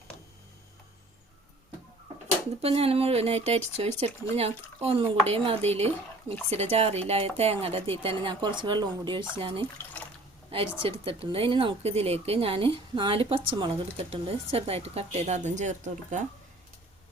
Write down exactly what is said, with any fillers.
ഇതിപ്പോൾ ഞാൻ മുഴുവനായിട്ട് അരിച്ചൊഴിച്ചിട്ടുണ്ട്. ഞാൻ ഒന്നും കൂടിയും അതിൽ മിക്സിയുടെ ജാറിലായ തേങ്ങയുടെ അതിൽ തന്നെ ഞാൻ കുറച്ച് വെള്ളവും കൂടി ഒഴിച്ച് ഞാൻ അരിച്ചെടുത്തിട്ടുണ്ട്. ഇനി നമുക്ക് ഇതിലേക്ക് ഞാൻ നാല് പച്ചമുളക് എടുത്തിട്ടുണ്ട്, ചെറുതായിട്ട് കട്ട് ചെയ്ത് അതും ചേർത്ത് കൊടുക്കുക.